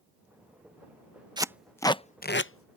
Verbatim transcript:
(no speech)